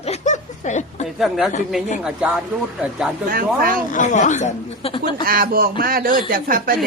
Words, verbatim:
ไอ้ทั้งนั้นคือแม่ยิ่งอาจารย์ยุทธอาจารย์ต้นร้องอาจารย์คุณอาบอกมาเด้อจากพระประ